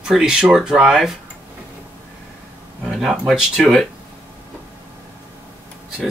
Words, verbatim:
Pretty short drive, uh, not much to it.